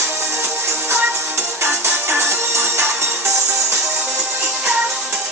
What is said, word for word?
(no speech)